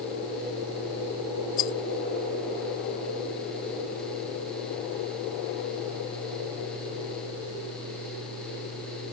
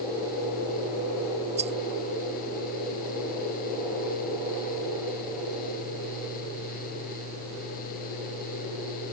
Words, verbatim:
(no speech)